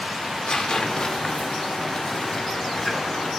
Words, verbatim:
(no speech)